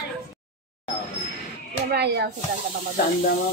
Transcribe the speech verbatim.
Yang raya sudah sama